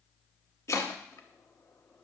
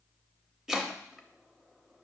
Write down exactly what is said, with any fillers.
(no speech)